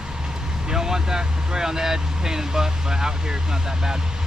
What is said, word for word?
You don't want that. It's right on the edge, pain in the butt, but out here it's not that bad.